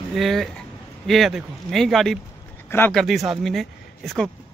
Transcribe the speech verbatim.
ये ये है देखो, नई गाड़ी ख़राब कर दी इस आदमी ने। इसको